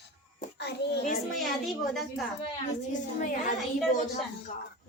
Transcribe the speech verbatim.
विस्मयादी बोधक का विस्मयादी बोधक का